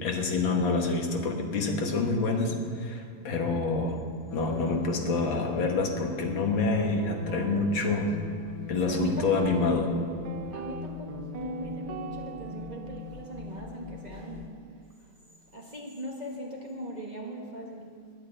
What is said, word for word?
Esas sí no, no las he visto porque dicen que son muy buenas, pero no, no me he puesto a verlas porque no me atrae mucho el A mí asunto tampoco. animado. A mí tampoco. No me llama mucho la atención ver películas animadas, aunque sean así. No sé, siento que me moriría muy fácil.